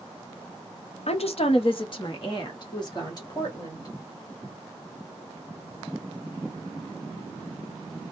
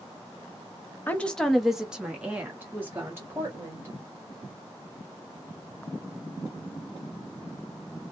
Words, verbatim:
I'm just on a visit to my aunt, who has gone to Portland.